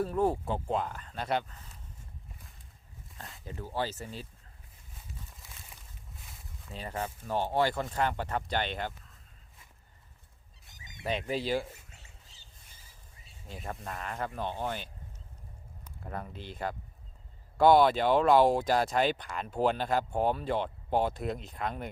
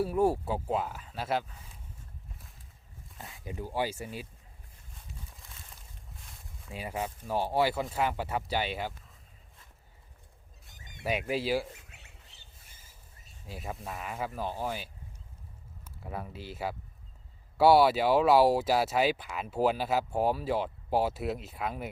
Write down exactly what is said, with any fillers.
ครึ่งลูกกว่าๆนะครับเดี๋ยวดูอ้อยสักนิดนี่นะครับหน่ออ้อยค่อนข้างประทับใจครับแตกได้เยอะนี่ครับหนาครับหน่ออ้อยกำลังดีครับก็เดี๋ยวเราจะใช้ผานพรวนนะครับพร้อมหยอดปอเทืองอีกครั้งหนึ่ง